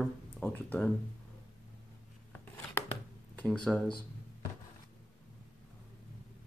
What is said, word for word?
ultra thin, king size.